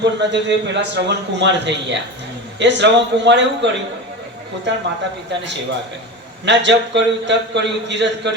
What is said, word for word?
પણ નથી તો પેલા શ્રવણ કુમાર થઈ ગયા. એ શ્રવણ કુમારે એવું કર્યું, પોતાના માતા પિતાની સેવા કરી, ના જપ કર્યું, તપ કર્યું, તીરથ કર્યું.